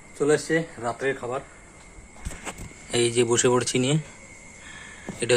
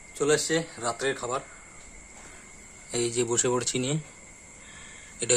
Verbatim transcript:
চলে আসছে রাত্রের খাবার, এই যে বসে পড়ছি নিয়ে। এটা